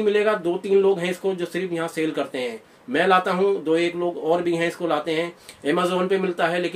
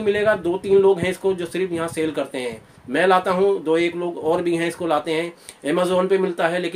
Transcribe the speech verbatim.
मिलेगा। दो तीन लोग हैं इसको जो सिर्फ यहाँ सेल करते हैं। मैं लाता हूँ, दो एक लोग और भी हैं इसको लाते हैं। अमेज़न पे मिलता है लेकिन